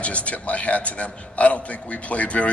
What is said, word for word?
Just tip my hat to them. I don't think we played very